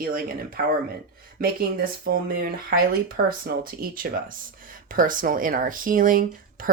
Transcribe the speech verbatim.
healing and empowerment, making this full moon highly personal to each of us. Personal in our healing,